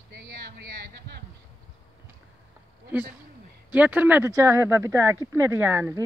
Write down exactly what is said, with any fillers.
Hiç getirmedi Cahibe, bir daha gitmedi yani.